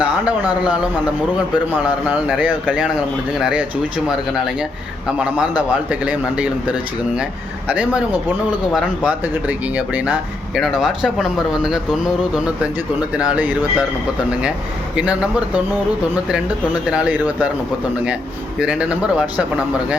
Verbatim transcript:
ஆண்டவன் அருளாலும் அந்த முருகன் பெருமாள் அருளாலும் நிறைய கல்யாணங்கள் முடிஞ்சுங்க, நிறைய சுவிச்சமாக இருக்கனாலங்க நம்ம மனமார்ந்த வாழ்த்துக்களையும் நன்றிகளும் தெரிவிச்சுக்கணுங்க. அதே மாதிரி உங்கள் பொண்ணுங்களுக்கு வரன் பார்த்துக்கிட்டு இருக்கீங்க அப்படின்னா என்னோடய வாட்ஸ்அப் நம்பர் வந்துங்க தொண்ணூறு தொண்ணூத்தஞ்சு தொண்ணூற்றி நாலு இருபத்தாறு முப்பத்தொன்னுங்க. இன்னொரு நம்பர் தொண்ணூறு தொண்ணூற்றி ரெண்டு தொண்ணூற்றி நாலு இருபத்தாறு முப்பத்தொன்னுங்க. இது ரெண்டு நம்பர் வாட்ஸ்அப் நம்பருங்க.